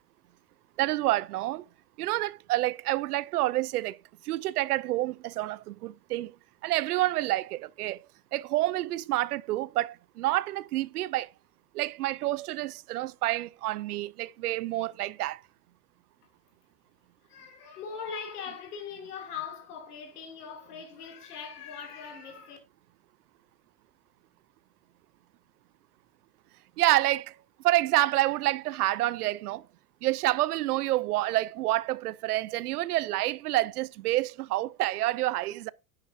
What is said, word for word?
That is what, no, you know that, uh, like, I would like to always say, like, future tech at home is one of the good thing, and everyone will like it. Okay, like, home will be smarter too, but not in a creepy by, like, my toaster is, you know, spying on me, like, way more like that. More like everything in your house cooperating, your fridge will check what you are missing. Yeah, like, for example, I would like to add on, like, no, your shower will know your wa- like water preference, and even your light will adjust based on how tired your eyes are.